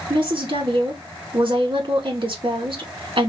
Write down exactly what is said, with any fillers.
Missus W was a little indisposed, and